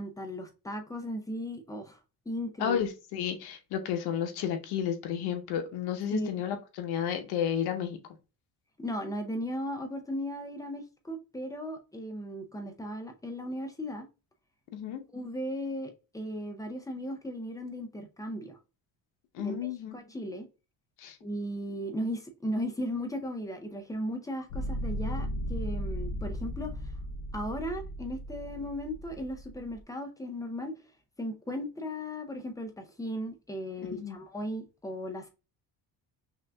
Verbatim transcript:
encantan los tacos en sí, oh, Ay, increíble. sí, lo que son los chilaquiles, por ejemplo. No sé si has tenido Sí. la oportunidad de, de ir a México. No, no he tenido oportunidad de ir a México, pero em, cuando estaba en la, en la universidad, Ujú, tuve eh, varios amigos que vinieron de intercambio de México ujú. a Chile y nos, hic- nos hicieron mucha comida y trajeron muchas cosas de allá que, em, por ejemplo, ahora en este momento en los supermercados, que es normal, se encuentra, por ejemplo, el tajín, el Ujú. chamoy o las